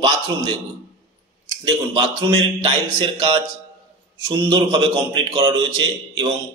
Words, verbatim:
Bathroom দেখব। দেখুন বাথরুমের টাইলসের কাজ সুন্দরভাবে কমপ্লিট করা রয়েছে এবং